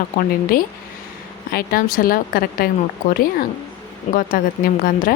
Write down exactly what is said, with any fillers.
ಹಾಕ್ಕೊಂಡಿನಿ ರೀ. ಐಟಮ್ಸ್ ಎಲ್ಲ ಕರೆಕ್ಟಾಗಿ ನೋಡ್ಕೋರಿ, ಗೊತ್ತಾಗತ್ತೆ ನಿಮ್ಗೆ ಅಂದ್ರೆ.